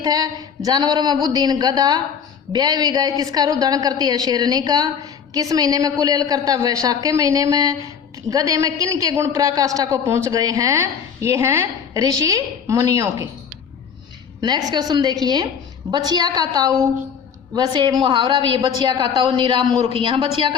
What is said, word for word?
है। जानवरों में बुद्धिहीन गधा। ब्याह हुई गाय किसका रूप धारण करती है? शेरनी का। किस महीने में कुलेल करता है? वैशाख के महीने में। गधे में किन के गुण पराकाष्ठा को पहुंच गए हैं? ये हैं ऋषि मुनियों के। नेक्स्ट क्वेश्चन देखिए, बछिया का ताऊ, वैसे मुहावरा भी है बछिया का ताऊ नीरा मूर्ख। यहाँ बछिया का